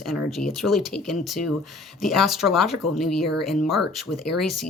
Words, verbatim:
energy. It's really taken to the astrological new year in March with Aries season